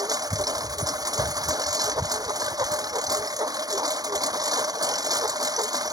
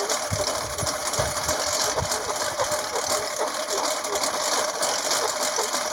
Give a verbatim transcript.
(no speech)